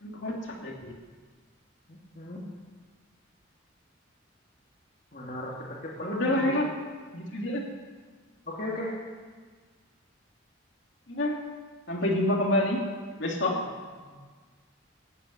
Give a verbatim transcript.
Mana harus cepet-cepet. Udah lah ya, gitu aja. Oke oke. Ya, sampai jumpa kembali besok.